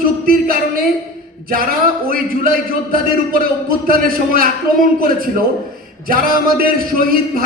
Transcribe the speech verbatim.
শক্তির কারণে যারা ওই জুলাই যোদ্ধাদের উপরে অভ্যুত্থানের সময় আক্রমণ করেছিল, যারা আমাদের শহীদ